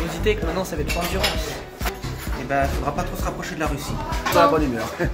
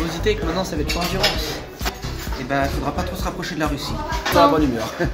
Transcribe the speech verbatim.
Vous dites que maintenant ça va être l'endurance. Et ben, il faudra pas trop se rapprocher de la Russie. Dans la bonne humeur.